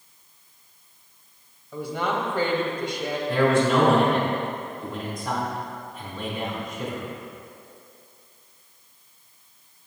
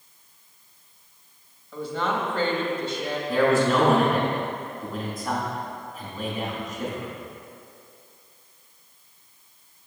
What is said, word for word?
I was not afraid of the shed. There was no one in it. He went inside and lay down shivering.